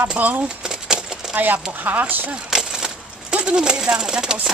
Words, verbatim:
Sabão, aí a borracha, tudo no meio da, da calçada.